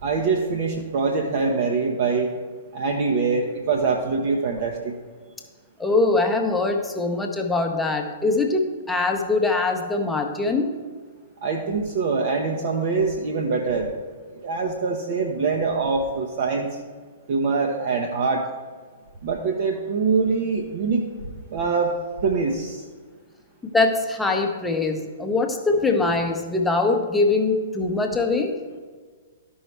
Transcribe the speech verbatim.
I just finished Project Hail Mary by Andy Weir. It was absolutely fantastic. Oh, I have heard so much about that. Isn't it as good as The Martian? I think so, and in some ways, even better. It has the same blend of science, humor, and art, but with a truly unique uh, premise. That's high praise. What's the premise without giving too much away?